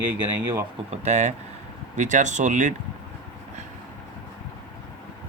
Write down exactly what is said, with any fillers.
ही करेंगे, वो आपको पता है, विच आर सॉलिड